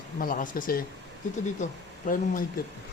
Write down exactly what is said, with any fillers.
malakas kasi dito dito, try nung mahigpit.